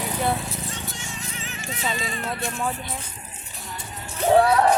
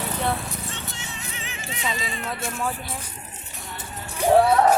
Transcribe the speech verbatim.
Hivyo tusalie mmoja mmoja.